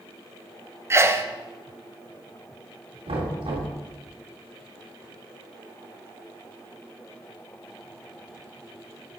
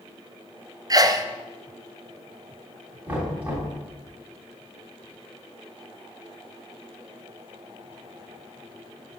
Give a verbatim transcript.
(no speech)